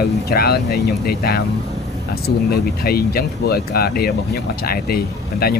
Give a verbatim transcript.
ច្រើនហើយខ្ញុំដេកតាមសួនលើវិថីអញ្ចឹងធ្វើឲ្យដេរបស់ខ្ញុំអត់ឆ្អែតទេប៉ុន្តែខ្ញុំ